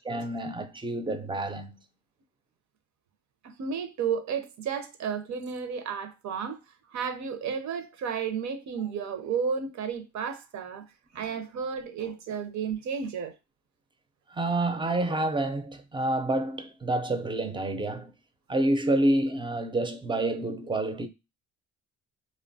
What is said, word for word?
can uh, achieve that balance. Me too, it's just a culinary art form. Have you ever tried making your own curry pasta? I have heard it's a game changer. Uh, I haven't, uh, but that's a brilliant idea. I usually uh, just buy a good quality